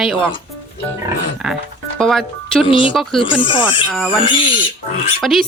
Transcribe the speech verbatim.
ให้ออกอ่ะเพราะว่าชุดนี้ก็คือเพิ่นคลอดอ่าวันที่วันที่